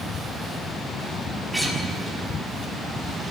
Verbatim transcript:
(no speech)